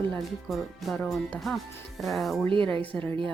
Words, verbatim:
ಸಿಂಪಲ್ಲಾಗಿ ಕೊ ಬರೋವಂತಹ ರ ಹುಳಿ ರೈಸ್ ರೆಡಿ